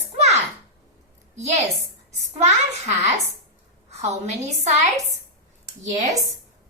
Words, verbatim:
Square. Yes, square has how many sides? Yes,